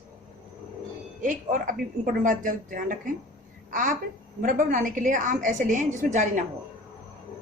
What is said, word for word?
एक और अभी इम्पोर्टेंट बात जरूर ध्यान रखें, आप मुरब्बा बनाने के लिए आम ऐसे लें जिसमें जाली ना हो।